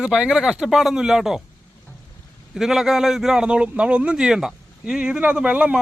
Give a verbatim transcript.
ഇത് ഭയങ്കര കഷ്ടപ്പാടൊന്നും ഇല്ല കേട്ടോ. ഇതുങ്ങളൊക്കെ നല്ല ഇതിൽ നടന്നോളും. നമ്മളൊന്നും ചെയ്യണ്ട. ഈ ഇതിനകത്ത് വെള്ളം